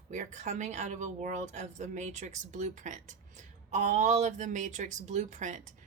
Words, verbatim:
We are coming out of a world of the Matrix blueprint. All of the Matrix blueprint